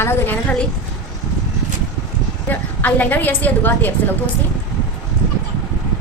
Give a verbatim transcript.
ꯂꯧꯗꯣꯏꯅꯦꯅ ꯈꯜꯂꯤ ꯑꯥꯏꯂꯥꯏꯅꯔ ꯌꯦꯠꯁꯦ ꯑꯗꯨꯒ ꯇꯦꯞꯁꯦ ꯂꯧꯊꯣꯛꯁꯤ